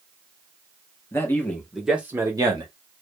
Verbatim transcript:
That evening, the guests met again.